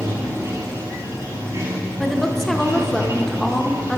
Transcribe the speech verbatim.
When the books have overflowed, all